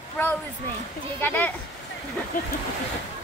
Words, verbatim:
froze me. Do you get it?